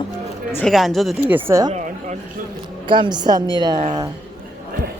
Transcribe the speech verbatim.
제가 앉아도 되겠어요? 감사합니다.